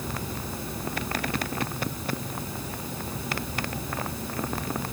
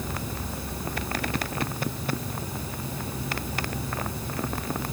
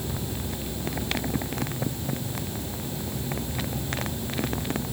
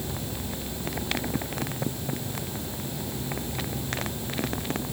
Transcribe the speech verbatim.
(no speech)